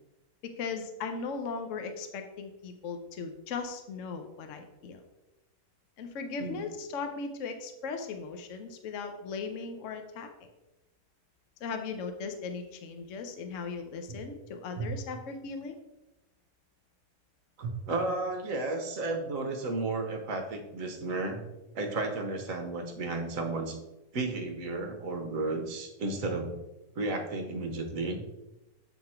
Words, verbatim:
because I'm no longer expecting people to just know what I feel. And Mm. forgiveness taught me to express emotions without blaming or attacking. So, have you noticed any changes in how you listen to others after healing? Uh, yes, I've noticed a more empathic listener. I try to understand what's behind someone's behavior or words instead of reacting immediately.